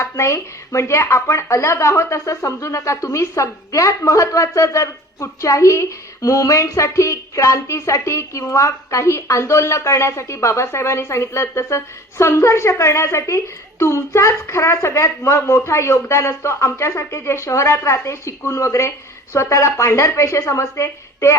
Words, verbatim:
नाही, म्हणजे आपण अलग आहोत असं समजू नका. तुम्ही सगळ्यात महत्वाचं जर कुठच्याही मुवमेंटसाठी, क्रांतीसाठी किंवा काही आंदोलन करण्यासाठी, बाबासाहेबांनी सांगितलं तसं संघर्ष करण्यासाठी तुमचाच खरा सगळ्यात मोठा योगदान असतो. आमच्यासारखे जे शहरात राहते, शिकून वगैरे स्वतःला पांढरपेशे समजते, ते